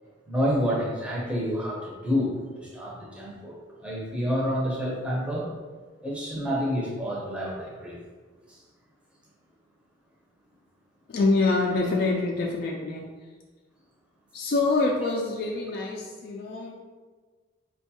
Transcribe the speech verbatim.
knowing what exactly you have to do to stop the junk food. If you are on the self control, it's nothing is possible. I would agree. Yeah, definitely, definitely. So it was really nice, you know,